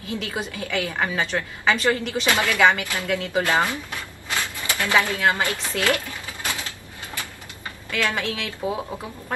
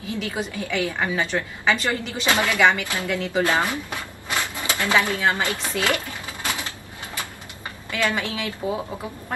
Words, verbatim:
hindi ko, ay, I'm not sure. I'm sure hindi ko siya magagamit ng ganito lang. And dahil nga maiksi. Ayan, maingay po.